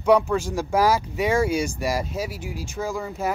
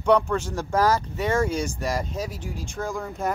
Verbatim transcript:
bumpers in the back. There is that heavy-duty trailer impact.